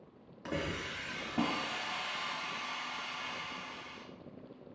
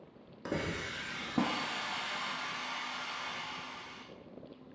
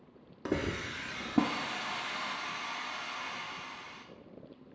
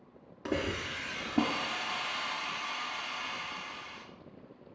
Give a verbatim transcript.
(no speech)